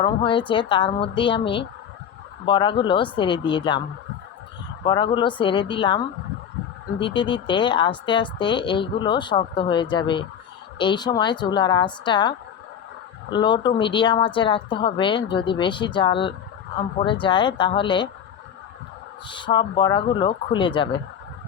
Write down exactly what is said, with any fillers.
গরম হয়েছে, তার মধ্যেই আমি বড়াগুলো ছেড়ে দিলাম। বড়াগুলো ছেড়ে দিলাম, দিতে দিতে আস্তে আস্তে এইগুলো শক্ত হয়ে যাবে। এই সময় চুলার আঁচটা লো টু মিডিয়াম আঁচে রাখতে হবে। যদি বেশি জাল পড়ে যায় তাহলে সব বড়াগুলো খুলে যাবে।